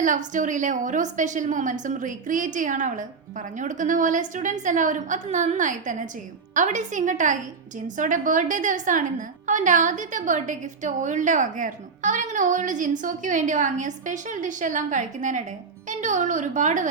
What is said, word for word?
Love സ്റ്റോറിയിലെ ഓരോ special മൊമെന്റ്സും recreate ചെയ്യാണ് അവള്. പറഞ്ഞു കൊടുക്കുന്ന പോലെ സ്റ്റുഡൻസ് എല്ലാവരും അത് നന്നായി തന്നെ ചെയ്യും. അവിടെ സിംഗട്ടായി ജിൻസോയുടെ ബർത്ത്ഡേ ദിവസമാണെന്ന്. അവന്റെ ആദ്യത്തെ ബർത്ത്ഡേ ഗിഫ്റ്റ് ഓയിലിന്റെ വകയായിരുന്നു. അവരങ്ങനെ ഓയില് ജിൻസോയ്ക്ക് വേണ്ടി വാങ്ങിയ സ്പെഷ്യൽ ഡിഷ് എല്ലാം കഴിക്കുന്നതിനിടെ എന്റെ ഓയിൽ ഒരുപാട്